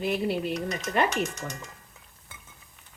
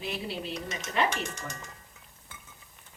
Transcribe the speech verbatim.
వేగిని వేగినట్టుగా తీసుకోండి.